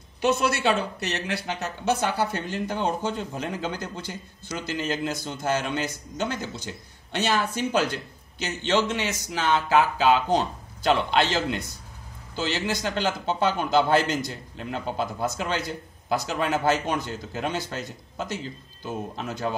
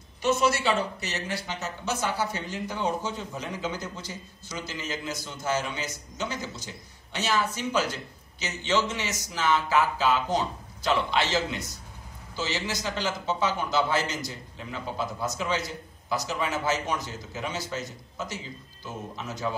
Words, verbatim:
તો શોધી કાઢો કે યજ્ઞેશના કાકા, બસ આખા ફેમિલીને તમે ઓળખો છો, ભલે ને ગમે તે પૂછે, શ્રુતિને યજ્ઞેશ શું થાય, રમેશ ગમે તે પૂછે. અહીંયા સિમ્પલ છે કે યજ્ઞેશના કાકા કોણ? ચાલો આ યજ્ઞેશ, તો યજ્ઞેશના પહેલા તો પપ્પા કોણ? તો આ ભાઈ બહેન છે, એટલે એમના પપ્પા તો ભાસ્કરભાઈ છે. ભાસ્કરભાઈના ભાઈ કોણ છે? તો કે રમેશભાઈ છે. પતી ગયું. તો આનો જવાબ